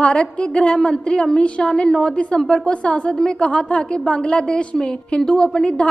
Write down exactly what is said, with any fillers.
भारत के गृह मंत्री अमित शाह ने नौ दिसंबर को संसद में कहा था कि बांग्लादेश में हिंदू अपनी